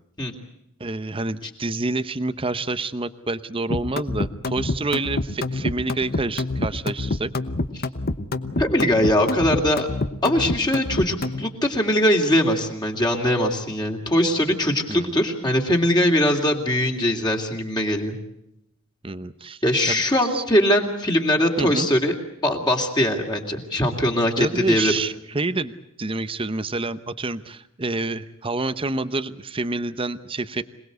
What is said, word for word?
Hı. Ee, hani diziyle filmi karşılaştırmak belki doğru olmaz da Toy Story ile Fe- Family Guy'ı karşı- karşılaştırsak. Family Guy ya o kadar da ama şimdi şöyle çocuklukta Family Guy izleyemezsin bence anlayamazsın yani. Toy Story Hmm, çocukluktur. Hani Family Guy biraz daha büyüyünce izlersin gibime geliyor. hmm. Ya Ya, şu an verilen filmlerde hı Toy hı. Story ba- bastı yani bence. Şampiyonluğu hak Ya bir etti de diyebilirim. şeyi de demek istiyordum. Mesela atıyorum e, How I Met Your Mother Family'den şey